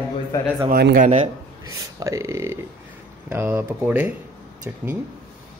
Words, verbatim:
बहुत सारा सामान खाना है, पकोड़े, चटनी,